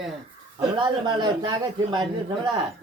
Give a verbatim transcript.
Onlar da bana takip etsin, ben de sonra